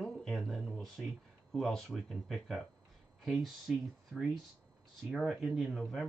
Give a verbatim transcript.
and then we'll see who else we can pick up. K C three, Sierra Indian November.